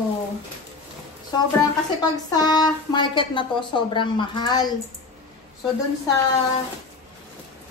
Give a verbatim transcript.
Oh. Sobrang, kasi pag sa market na to, sobrang mahal. So, dun sa